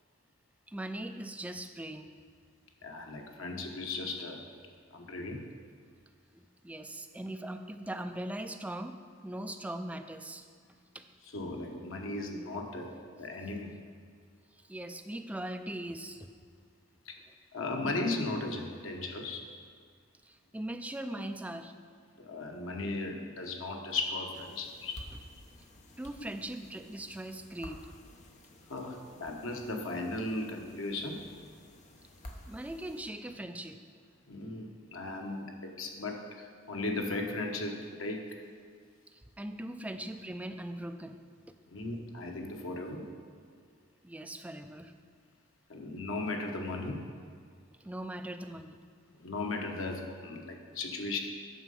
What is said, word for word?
Money is just drain. Yeah, like friendship is just uh, I'm dreaming. Yes, and if um, if the umbrella is strong, no storm matters. So like money is not uh, the enemy. Yes, weak loyalty is. Uh, money is not a gen- dangerous. Immature minds are. Uh, money does not destroy friendships. True friendship d- destroys greed. Uh, that means the final conclusion. Money can shake a friendship. Mm, and it's but only the fake friendship break. And true friendship remain unbroken. Mm, I think the forever. Yes, forever. No matter the money, No matter the money. no matter the like situation.